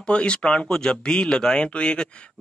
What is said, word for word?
आप इस प्लांट को जब भी लगाएं तो एक